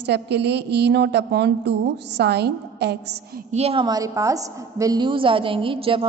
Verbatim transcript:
step के लिए ई naught upon two sine x, ये हमारे पास वैल्यूज़ आ जाएंगी जब हम